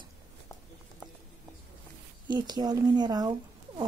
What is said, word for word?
E aqui óleo mineral